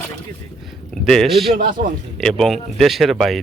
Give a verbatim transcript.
দেশ এবং দেশের বাইরে